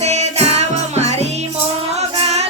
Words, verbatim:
તે દાવ મારી મોગલ